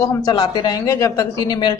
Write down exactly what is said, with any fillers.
तो हम चलाते रहेंगे जब तक चीनी मेल्ट